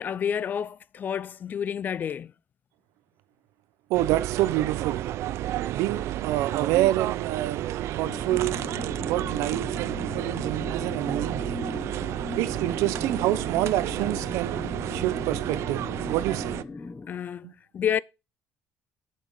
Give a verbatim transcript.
aware of thoughts during the day. Oh, that's so beautiful. Being uh, aware and uh, thoughtful about life and people in general is an amazing thing. It's interesting how small actions can shift perspective. What do you say? Uh, there